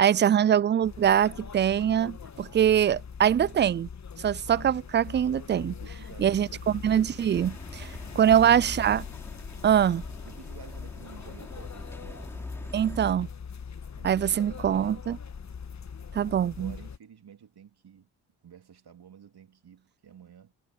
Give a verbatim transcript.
A gente arranja algum lugar que tenha, porque ainda tem. Só, só cavucar que ainda tem. E a gente combina de ir. Quando eu achar. Ah, então. Aí você me conta. Tá bom. Olha, infelizmente eu tenho que ir. A conversa está boa, mas eu tenho que ir, porque amanhã